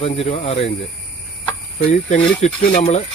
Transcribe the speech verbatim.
അഞ്ച് രൂപ ആ റേഞ്ച്. അപ്പോൾ ഈ തെങ്ങിന് ചുറ്റും നമ്മൾ